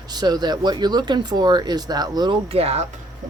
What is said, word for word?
so that what you're looking for is that little gap.